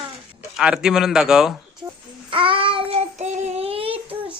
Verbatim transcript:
आरती म्हणून दाखव. आरती तुझ